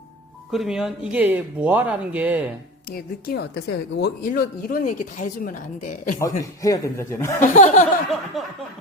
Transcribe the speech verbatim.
그러면 이게 모아라는 게 예, 느낌이 어떠세요? 일로, 이론 얘기 다 해주면 안 돼. 아, 해야 됩니다, 저는.